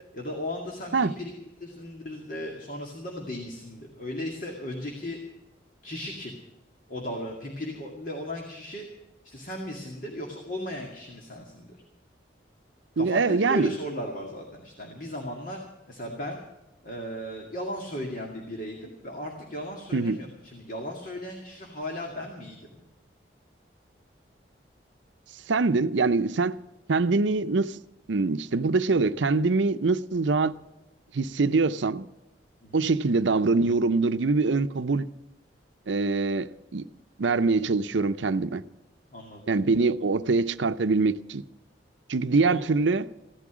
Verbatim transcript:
Ya da o anda sen Heh. bir birliktesindir de sonrasında mı değilsindir? Öyleyse önceki kişi kim? O davran. Pimpirikle olan kişi işte sen misindir yoksa olmayan kişi mi sensindir? Evet, yani böyle sorular var zaten işte. Yani bir zamanlar mesela ben e, yalan söyleyen bir bireydim ve artık yalan söylemiyorum. Hı hı. Şimdi yalan söyleyen kişi hala ben miydim? Sendin. Yani sen kendini nasıl, işte burada şey oluyor. Kendimi nasıl rahat hissediyorsam o şekilde davranıyorumdur gibi bir ön kabul e, vermeye çalışıyorum kendime. Anladım. Yani beni ortaya çıkartabilmek için. Çünkü diğer türlü